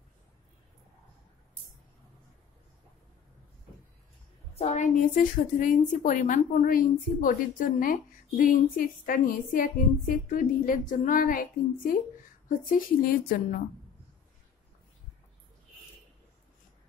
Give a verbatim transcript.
চড়াই নিয়েছে সতেরো ইঞ্চি পরিমাণ, পনেরো ইঞ্চি বডির জন্য দুই ইঞ্চি এক্সট্রা নিয়েছি, এক ইঞ্চি একটু ঢিলের জন্য আর এক ইঞ্চি হচ্ছে সিলির জন্য।